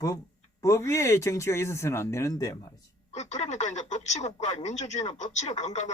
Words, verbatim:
법, 법위의 정치가 있어서는 안 되는데 말이지. 그, 그러니까 이제 법치국가 민주주의는 법치를 근간으로